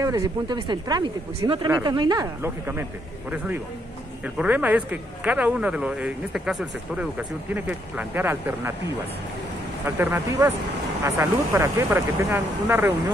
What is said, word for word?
Desde el punto de vista del trámite, pues si no tramitas claro, no hay nada. Lógicamente, por eso digo, el problema es que cada uno de los, en este caso el sector de educación, tiene que plantear alternativas, alternativas a salud, ¿para qué? Para que tengan una reunión